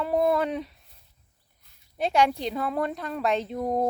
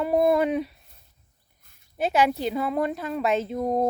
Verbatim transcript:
ฮอร์โมนในการฉีดฮอร์โมนทั้งใบอยู่